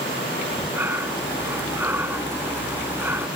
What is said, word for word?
(no speech)